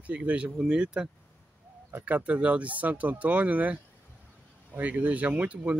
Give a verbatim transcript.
Que igreja bonita. A Catedral de Santo Antônio, né? Uma igreja muito bonita.